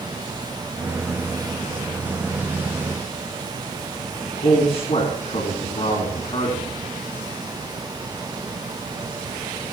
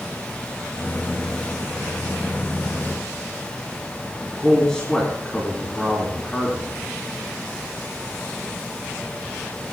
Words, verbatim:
Cold sweat covered the brow of the cardinal.